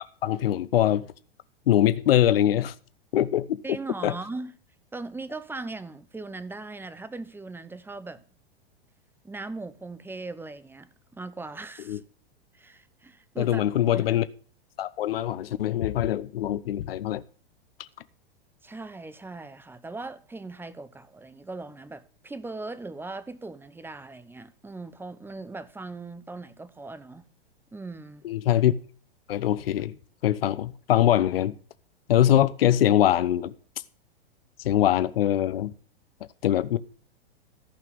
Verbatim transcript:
ฟังเพลงของพ่อหนูมิเตอร์อะไรเงี้ย จริงเหรอตรงนี้ก็ฟังอย่างฟิลนั้นได้นะแต่ถ้าเป็นฟิลนั้นจะชอบแบบน้าหมูพงเทพอะไรอย่างเงี้ยมากกว่า แต่รู้จักดูเหมือนคุณโบจะเป็นสากลมากกว่าใช่ไหมไม่ค่อยได้ร้องเพลงไทยเท่าไหร่ใช่ใช่ค่ะแต่ว่าเพลงไทยเก่าๆอะไรเงี้ยก็ร้องนะแบบพี่เบิร์ดหรือว่าพี่ตู่นันทิดาอะไรเงี้ยอืมเพราะมันแบบฟังตอนไหนก็เพราะอะเนาะอืมอืมใช่พี่เปิดโอเคเคยฟังฟังบ่อยเหมือนกันแต่รู้สึกว่าแกเสียงหวานแบบเสียงหวานอะเออแต่แบบ